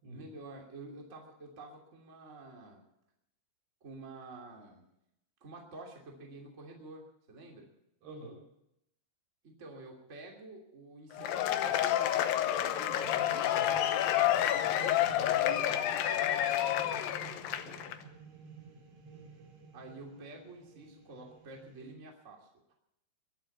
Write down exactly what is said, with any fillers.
Uhum. Melhor. Eu, eu, tava, eu tava com uma... Com uma... Com uma tocha que eu peguei no corredor. Você lembra? Uhum. Então, eu pego o incinerador... Aí eu pego o inciso, coloco perto dele e me afasto.